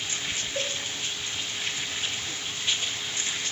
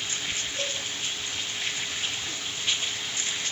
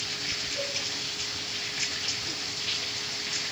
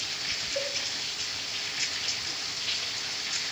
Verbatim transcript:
(no speech)